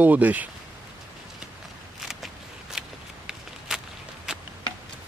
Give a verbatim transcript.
todas.